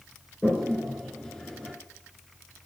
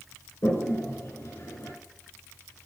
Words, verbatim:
(no speech)